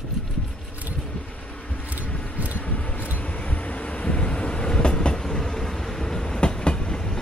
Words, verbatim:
(no speech)